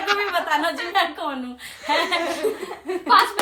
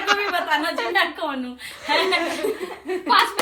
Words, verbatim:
को भी बताना जो मैं कौन हूँ।